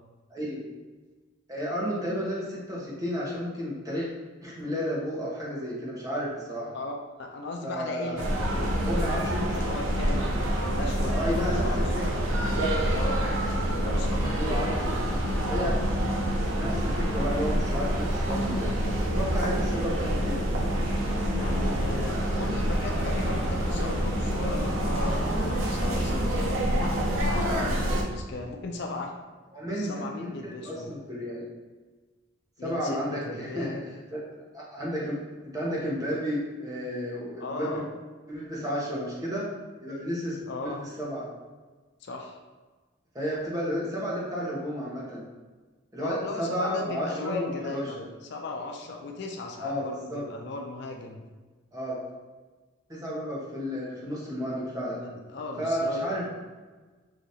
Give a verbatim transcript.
ايوه. آه، ارنولد تقريبا لابس ستة وستين عشان ممكن تاريخ ميلاد ابوه او حاجه زي كده، مش عارف بصراحه. اه انا انا قصدي بقى على ايه، ف هو ما يعرفش يمشي. اشهر اي لا لا مش هو عارف. هي نفس الفكره بقى، هو مش عارف يمشي. اتوقع هيمشي برضه. كام؟ ممكن سبعة. ومين سبعة مين مين ست بيلبسوا؟ اصلا في الريال؟ مين سبعه ست عندك. في الريال؟ عندك انت عندك امبابي، آه، امبابي اه بيلبس عشرة مش كده؟ يبقى فينيسيوس اه بيلبس سبعة. صح. فهي بتبقى ال- سبعة دي بتاع الهجوم عامة، اللي اه هو اللي هو سبعة سبعة ده بيبقى وعشرة الوينج دايما، وحداشر. سبعة وعشرة وتسعة ساعات اه برضو بالظبط. بيبقى اللي هو المهاجم. اه تسعة بيبقى في ال... في النص المهاجم فعلا. اه فمش الاسترايكر. عارف.